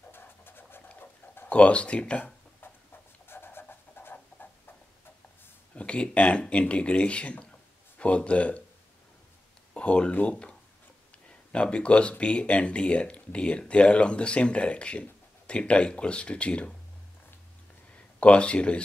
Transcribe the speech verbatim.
cos theta. Okay, and integration for the whole loop. Now because B and D L, D L, they are along the same direction, theta equals to zero. Cos zero is